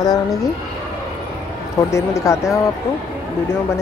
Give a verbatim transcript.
रानी जी थोड़ी देर में दिखाते हैं हम आपको वीडियो में बने।